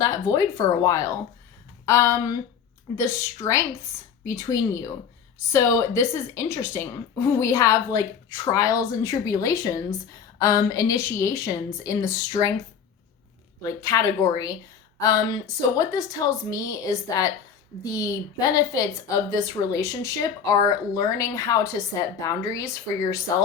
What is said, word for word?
that void for a while. Um, the strengths between you. So this is interesting. We have like trials and tribulations, um, initiations in the strength like category. Um, so what this tells me is that the benefits of this relationship are learning how to set boundaries for yourself